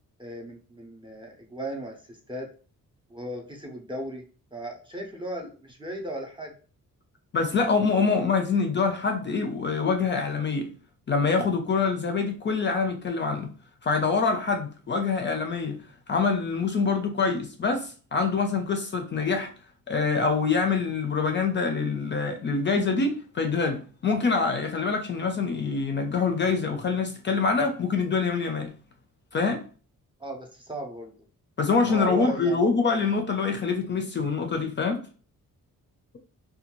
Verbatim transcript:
آه، من من آه، اجوان واسيستات، وكسبوا الدوري، فشايف اللي هو مش بعيده ولا حاجه. بس لا، هم هم هم عايزين يدوها لحد ايه، واجهه اعلاميه. لما ياخد الكره الذهبيه دي كل العالم يتكلم عنه، فهيدوروا على حد واجهه اعلاميه عمل الموسم برضو كويس، بس عنده مثلا قصه نجاح، آه، او يعمل بروباجندا لل- للجائزه دي فيدوها له. ممكن ع- خلي بالك عشان مثلا ينجحوا الجائزه ويخلي الناس تتكلم عنها، ممكن يدوها ليمين يامال. فاهم؟ اه بس صعب برضه. بس هم عشان هو يروجوا يعني يروجوا بقى للنقطه اللي هو ايه، خليفه ميسي والنقطه دي. فاهم؟